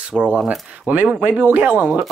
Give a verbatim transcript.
swirl on it. Well, maybe maybe we'll get one.